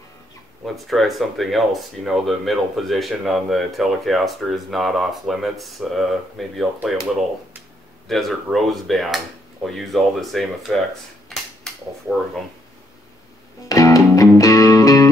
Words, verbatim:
Let's try something else. You know, the middle position on the Telecaster is not off limits. Uh, maybe I'll play a little Desert Rose Band. I'll use all the same effects, all four of them.